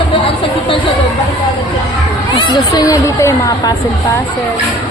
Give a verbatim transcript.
Ang sakit na siya doon. Mas gusto niya dito yung mga puzzle-puzzle.